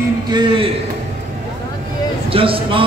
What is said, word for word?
के जज्बा